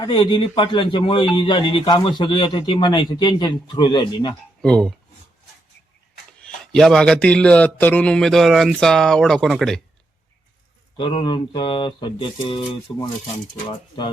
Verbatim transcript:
आता हे दिलीप पाटलांच्या मुळे ही झालेली कामं सगळी आता ते म्हणायचं त्यांच्या थ्रू झाली ना. हो. या भागातील तरुण उमेदवारांचा ओढा कोणाकडे? तरुणांचा सध्या ते तुम्हाला सांगतो आता